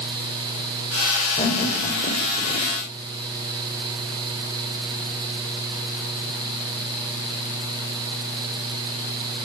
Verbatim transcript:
(no speech)